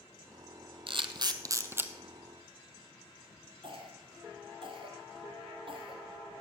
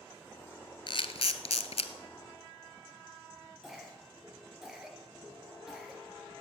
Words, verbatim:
(no speech)